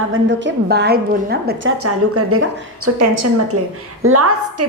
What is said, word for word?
बंदों के बाय बोलना बच्चा चालू कर देगा, सो टेंशन मत ले। Last tip